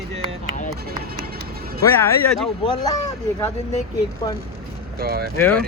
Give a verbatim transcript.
કોઈ આવે છે હજી? બોલા દેખાતું નહીં કેક પણ તો